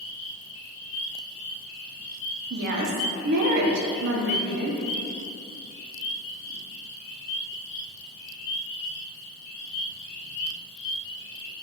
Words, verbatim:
Yes, marriage, Mother repeated.